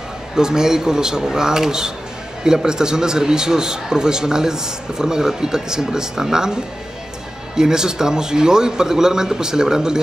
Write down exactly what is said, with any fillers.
los médicos, los abogados y la prestación de servicios profesionales de forma gratuita que siempre les están dando. Y en eso estamos. Y hoy particularmente pues celebrando el Día